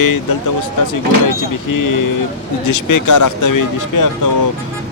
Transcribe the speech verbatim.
دلته اوس تاسو ګورئ چې بيخي د شپې کار اخته وي د شپې اخته و